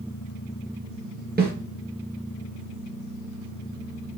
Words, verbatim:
(no speech)